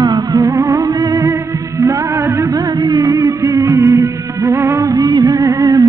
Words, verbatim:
आँखों में लाज भरी थी वो भी है